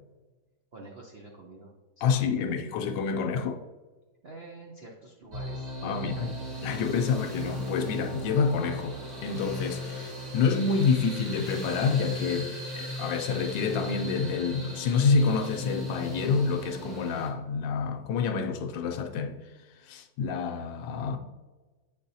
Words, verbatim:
Conejo sí lo he comido, Ah, sí. sí, en México se come conejo. En ciertos lugares. Ah, mira, yo pensaba que no. Pues mira, lleva conejo. Entonces, no es muy difícil de preparar, ya que, eh, a ver, se requiere también del, del- si no sé si conoces el paellero, lo que es como la, la, ¿cómo llamáis vosotros la sartén? La,